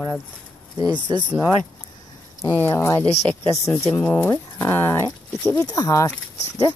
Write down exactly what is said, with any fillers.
Så snål. Ja, er det kjekkesen til mor? Nei, ikke bytte hardt, du.